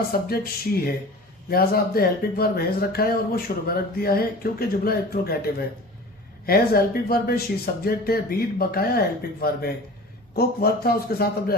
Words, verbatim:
Subject she है, लिहाजा आपने हेल्पिंग वर्ब हैज रखा है और वो शुरू में रख दिया है क्योंकि जुमला इंट्रोगेटिव है। हैज हेल्पिंग वर्ब है, शी सब्जेक्ट है, बीन बकाया हेल्पिंग वर्ब है, कुक वर्ब था उसके साथ हमने